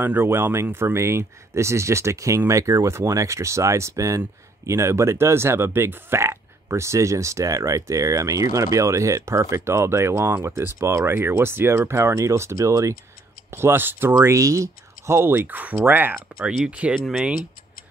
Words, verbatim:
underwhelming for me. This is just a Kingmaker with one extra side spin, you know, but it does have a big fat precision stat right there. I mean, you're going to be able to hit perfect all day long with this ball right here. What's the overpower needle stability? Plus three? Holy crap. Are you kidding me?